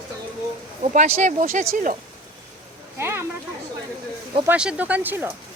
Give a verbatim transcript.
ও পাশে বসেছিল? হ্যাঁ, আমরা ও পাশের দোকান ছিল।